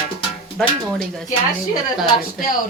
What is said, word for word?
ಬನ್ನಿ ನೋಡಿ ಈಗ ಕ್ಯಾಶಿಯರ್ ಅಷ್ಟೇ ಅವರು